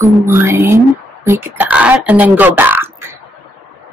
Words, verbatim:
a line like that and then go back.